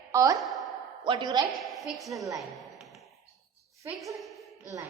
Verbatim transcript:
or what you write? Fixed line. Fixed line.